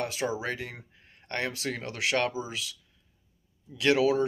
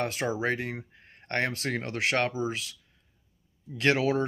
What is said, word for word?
five-star rating. I am seeing other shoppers get orders